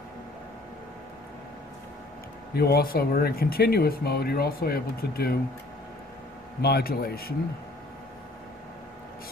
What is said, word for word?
You also are in continuous mode. You're also able to do modulation.